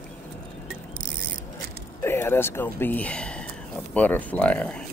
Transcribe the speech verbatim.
Yeah, that's gonna be a butterfly.